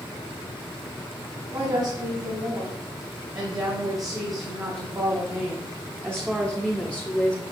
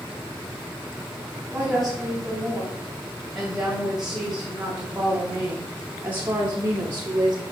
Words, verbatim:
Why dost grieve the Lord? And thou wilt cease not to follow me, as far as Minos, who is